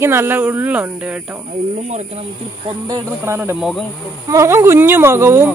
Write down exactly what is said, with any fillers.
നല്ല ഉള്ളുണ്ട് കേട്ടോ. ഉള്ളും കുറയ്ക്കണം. പൊന്തയായിട്ട് നിൽക്കണുണ്ട്. മുഖം മുഖം കുഞ്ഞു മുഖവും